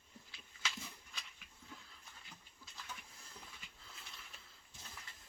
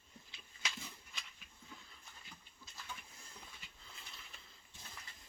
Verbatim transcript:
(no speech)